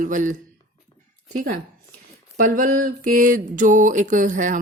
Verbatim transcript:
पलवल, ठीक है। पलवल के जो एक है